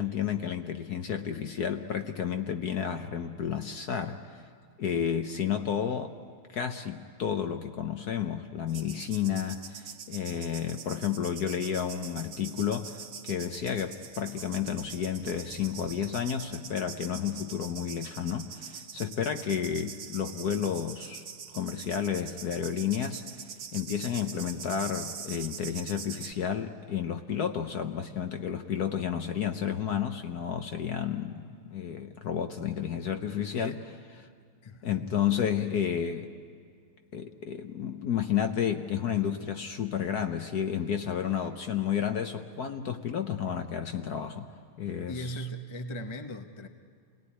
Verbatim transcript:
entienden que la inteligencia artificial prácticamente viene a reemplazar, eh, si no todo, casi todo lo que conocemos, la medicina. Eh, por ejemplo, yo leía un artículo que decía que prácticamente en los siguientes cinco a diez años se espera, que no es un futuro muy lejano, se espera que los vuelos comerciales de aerolíneas empiecen a implementar eh, inteligencia artificial en los pilotos. O sea, básicamente que los pilotos ya no serían seres humanos, sino serían eh, robots de inteligencia artificial. Entonces, eh, eh, eh, imagínate que es una industria súper grande. Si empieza a haber una adopción muy grande de eso, ¿cuántos pilotos no van a quedar sin trabajo? Y eso Es, es, es tremendo, tre-